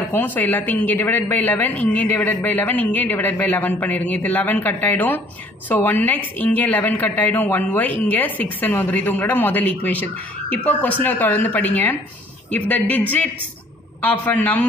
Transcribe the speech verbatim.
இருக்கும். ஸோ எல்லாத்தையும் இங்கே டிவைடட் பை லெவன், இங்கே டிவைடட் பை லெவன், இங்கே டிவைடட் பை லெவன் பண்ணிடுங்க. இது லெவன் கட் ஆகிடும். ஸோ ஒன் எக்ஸ், இங்கே லெவன் கட் ஆகிடும். ஒன் ஒய், இங்கே சிக்ஸ்ன்னு வந்துடும். இது உங்களோட முதல் ஈக்குவேஷன். இப்போ கொஸ்டினை தொடர்ந்து படிங்க. If the digits of a number